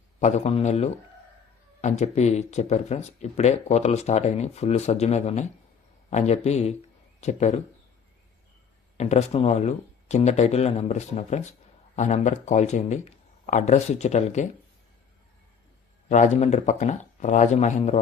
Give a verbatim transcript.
పదకొండు నెలలు అని చెప్పి చెప్పారు ఫ్రెండ్స్. ఇప్పుడే కోతలు స్టార్ట్ అయినాయి, ఫుల్ సజ్జు మీద ఉన్నాయి అని చెప్పి చెప్పారు. ఇంట్రెస్ట్ ఉన్న వాళ్ళు కింద టైటిల్లో నెంబర్ ఇస్తున్నారు ఫ్రెండ్స్, ఆ నెంబర్కి కాల్ చేయండి. అడ్రస్ వచ్చేటలకే రాజమండ్రి పక్కన రాజమహేంద్ర